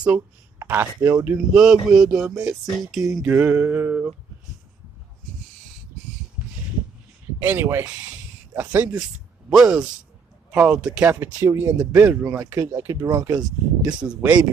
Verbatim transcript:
So I fell in love with a Mexican girl. Anyway, I think this was part of the cafeteria in the bedroom. I could I could be wrong because this was way before.